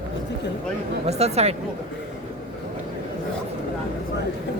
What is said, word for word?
बसतात साईड